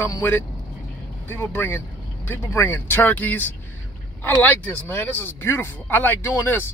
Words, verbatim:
something with it. People bringing, people bringing turkeys. I like this, man. This is beautiful. I like doing this.